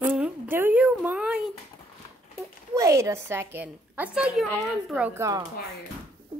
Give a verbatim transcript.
Mm-hmm. Do you mind? Wait a second. I thought your arm broke off.